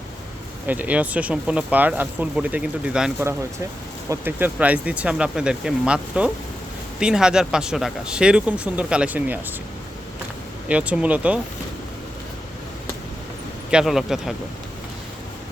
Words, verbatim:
এটা এই হচ্ছে সম্পূর্ণ পার্ট, আর ফুল বডিতে কিন্তু ডিজাইন করা হয়েছে। প্রত্যেকটার প্রাইস দিচ্ছি আমরা আপনাদেরকে মাত্র তিন হাজার পাঁচশো টাকা। সেরকম সুন্দর কালেকশন নিয়ে আসছি। এই হচ্ছে মূলত ক্যাটালগটা থাকবে।